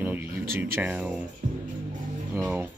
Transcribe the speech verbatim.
you know, your YouTube channel, you know,